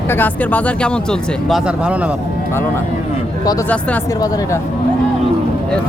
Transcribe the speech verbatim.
কাকা আজকের বাজার কেমন চলছে? বাজার ভালো না বাবা, ভালো না। কত চাচ্ছেন আজকের বাজার এটা?